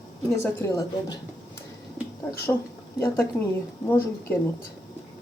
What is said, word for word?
не закрила добре. Так що я так вмію, можу і кинути.